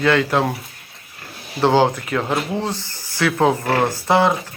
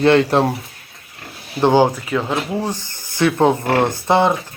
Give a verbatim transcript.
Я їй там давав такий гарбуз, сипав старт.